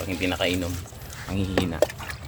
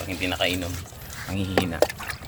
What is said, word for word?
Pag hindi nakainom, ang hihina.